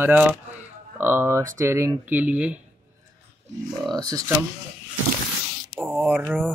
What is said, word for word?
हमारा स्टीयरिंग के लिए सिस्टम और